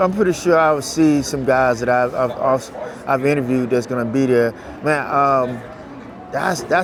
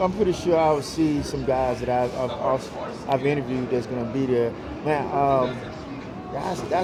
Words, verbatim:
I'm pretty sure I will see some guys that I've I've, also, I've interviewed that's gonna be there. Man, um, that's that's.